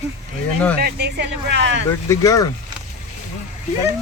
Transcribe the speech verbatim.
Ayan na. Birthday celebrant. Birthday girl.